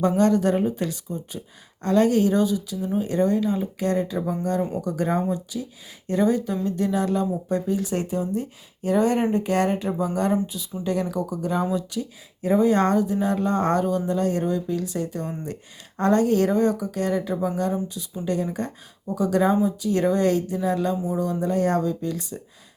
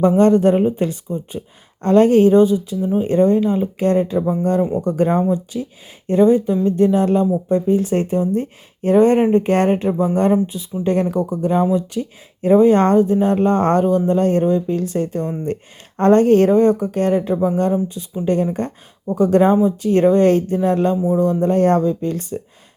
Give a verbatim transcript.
బంగారు ధరలు తెలుసుకోవచ్చు. అలాగే ఈరోజు వచ్చిందను ఇరవై నాలుగు క్యారెట్ల బంగారం ఒక గ్రామ్ వచ్చి ఇరవై తొమ్మిది దినార్ల ముప్పై పీల్స్ అయితే ఉంది. ఇరవై రెండు క్యారెట్ల బంగారం చూసుకుంటే కనుక ఒక గ్రామ్ వచ్చి ఇరవై ఆరు దినార్ల ఆరు వందల ఇరవై పీల్స్ అయితే ఉంది. అలాగే ఇరవై ఒక్క క్యారెట్ల బంగారం చూసుకుంటే కనుక ఒక గ్రామ్ వచ్చి ఇరవై ఐదు దినార్ల మూడు వందల యాభై పీల్స్.